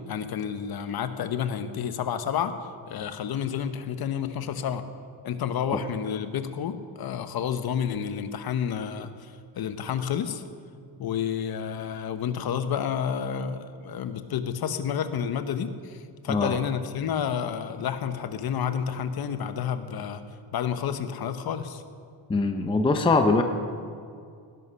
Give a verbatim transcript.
يعني كان الميعاد تقريبا هينتهي سبعة سبعة، خلوهم ينزلوا يمتحنوا تاني يوم اتناشر سبعة. انت مروح من بيتكو خلاص ضامن ان الامتحان الامتحان خلص، و... وانت خلاص بقى بت- بتفسد دماغك من المادة دي. فجأة لقينا اه نفسنا لا احنا متحدد لنا ميعاد امتحان تاني بعدها ب... بعد ما نخلص امتحانات خالص. مم، موضوع صعب الواحد